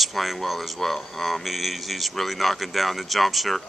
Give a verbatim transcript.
playing well as well. Um, he, he's really knocking down the jump shot,